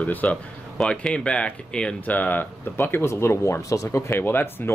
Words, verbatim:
this up. Well, I came back and uh, the bucket was a little warm, so I was like, okay, well that's normal.